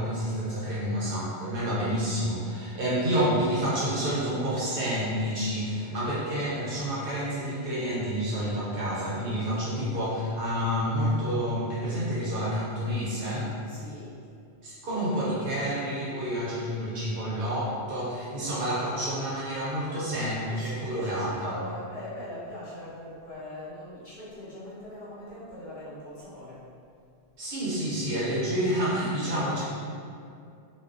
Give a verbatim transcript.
consistenza crema sangue, a me va benissimo. Ehm, io li faccio di solito un po' semplici, ma perché sono a carenza di ingredienti di solito a casa, quindi li faccio tipo a molto hai presente il riso alla cantonese? Sì. S con un po' di curry, poi io ci aggiungo il cipollotto, insomma la faccio in una maniera molto semplice e Sì, colorata. certo, è, è bella, mi piace comunque. Non- ci metti leggermente meno come tempo e deve avere un buon sapore. Sì, sì, sì, è leggera, diciamo,